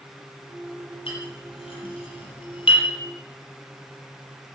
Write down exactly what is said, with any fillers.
(no speech)